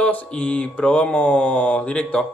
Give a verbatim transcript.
y probamos directo.